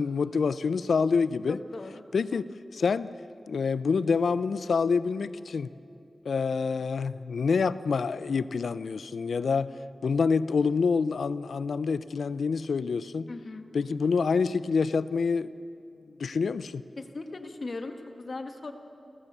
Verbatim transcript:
motivasyonu sağlıyor gibi. Çok doğru. Peki sen e, bunu devamını sağlayabilmek için e, ne yapmayı planlıyorsun? Ya da bundan et, olumlu ol, an, anlamda etkilendiğini söylüyorsun. Hı hı. Peki bunu aynı şekilde yaşatmayı düşünüyor musun? Kesinlikle düşünüyorum. Çok güzel bir soru.